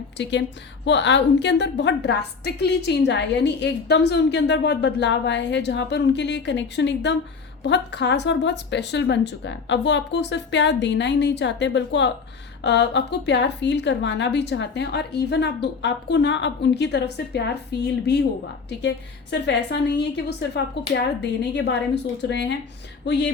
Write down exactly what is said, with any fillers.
ठीक है, वो आ, उनके अंदर बहुत ड्रास्टिकली चेंज आया, यानी एकदम से उनके अंदर बहुत बदलाव आए हैं, जहाँ पर उनके लिए कनेक्शन एकदम बहुत खास और बहुत स्पेशल बन चुका है। अब वो आपको सिर्फ प्यार देना ही नहीं चाहते, बल्कि आपको प्यार फील करवाना भी चाहते हैं, और इवन आप दो आपको ना अब उनकी तरफ से प्यार फील भी होगा। ठीक है, सिर्फ ऐसा नहीं है कि वो सिर्फ आपको प्यार देने के बारे में सोच रहे हैं, वो ये